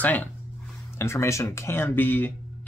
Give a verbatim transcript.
saying. Information can be